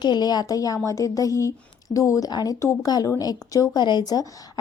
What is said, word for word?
केले. आता यामध्ये दही, दूध आणि तूप घालून एकजीव करायचं